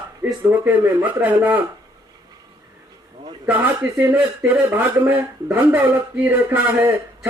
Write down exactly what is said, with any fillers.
इस धोखे में मत रहना। कहा किसी ने तेरे भाग्य में धन दौलत की रेखा है,